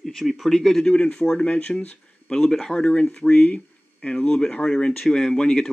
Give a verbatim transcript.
It should be pretty good to do it in four dimensions, but a little bit harder in three, and a little bit harder in two, and when you get to